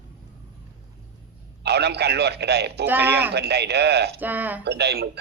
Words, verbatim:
เอาน้ำกันรวดก็ได้ปูกระเลี้ยงเพิ่นได้เด้อจ้าเพิ่นได้หมึก